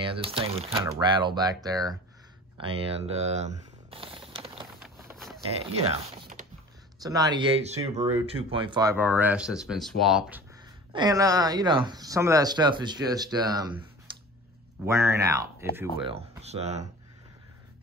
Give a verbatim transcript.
And this thing would kind of rattle back there. And, uh, and you know, it's a ninety-eight Subaru two point five R S that's been swapped. And, uh, you know, some of that stuff is just um, wearing out, if you will. So,